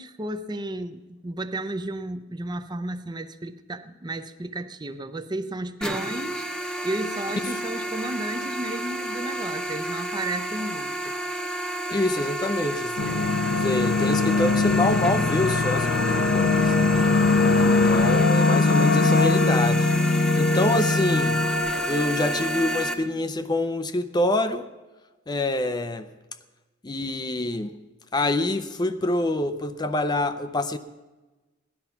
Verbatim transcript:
fossem, botemos de, um, de uma forma assim mais, explica, mais explicativa. Vocês são os peões e os sócios são os comandantes mesmo do negócio, eles não aparecem muito. Isso, exatamente. Assim. Tem escritor que você mal, mal vê os sócios. Então, é mais ou menos essa realidade. Então, assim, eu já tive uma experiência com o escritório, é, e aí fui pro, pro trabalhar, eu passei